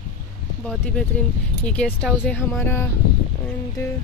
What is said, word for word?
बहुत ही बेहतरीन ये गेस्ट हाउस है हमारा। एंड